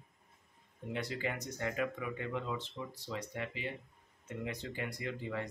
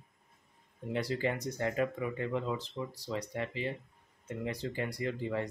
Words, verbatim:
Then as you can see, set up portable hotspot. So I step here. Then as you can see your device.